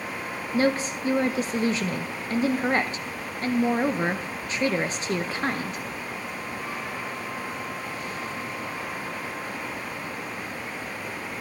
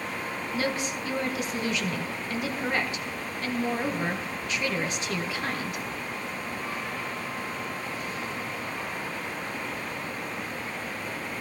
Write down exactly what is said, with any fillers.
Noakes, you are disillusioning, and incorrect, and moreover, traitorous to your kind.